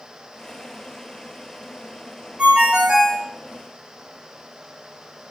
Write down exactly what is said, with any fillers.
(no speech)